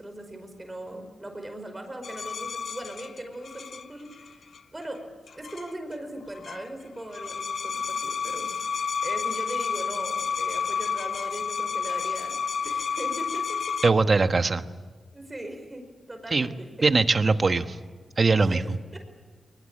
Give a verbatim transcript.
nosotros decimos que no, no apoyamos al Barça, aunque nosotros, bueno, a mí que no me gusta el fútbol, bueno, es como un cincuenta cincuenta, a veces sí puedo ver buenos partidos, pero eh, si yo le digo no, eh, apoyo al Real Madrid, yo creo que le daría... Es guata de la casa. Sí, totalmente. Sí, bien hecho, lo apoyo. Haría lo mismo.